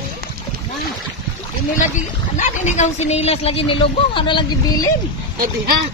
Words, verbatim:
Ini lagi, na, ini kang sinilas lagi nilubong, ano lagi bilin. Adi ha?